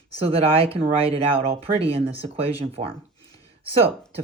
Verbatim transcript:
so that I can write it out all pretty in this equation form. So to